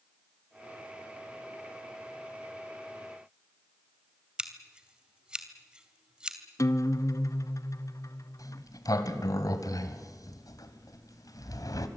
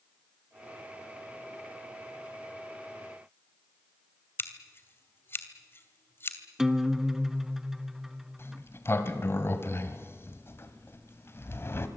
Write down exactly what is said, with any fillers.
Pocket door opening.